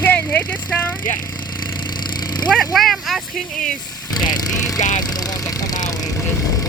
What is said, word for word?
Again, Hagerstown? Yes. What, why I'm asking is that these guys are the ones that come out and just